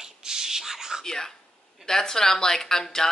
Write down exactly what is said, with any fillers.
Shut up. Yeah. That's when I'm like, I'm done.